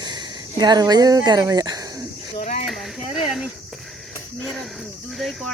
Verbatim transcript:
गाह्रो भयो गाह्रो भयो